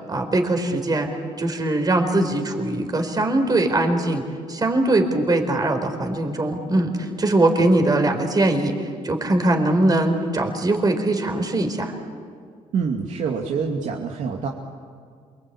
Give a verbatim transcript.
啊，备课时间，就是让自己处于一个相对安静、相对不被打扰的环境中。嗯，这是我给你的两个建议，就看看能不能找机会可以尝试一下。嗯，是，我觉得你讲的很有道